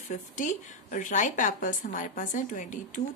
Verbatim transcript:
fifty, ripe apples हमारे पास है twenty two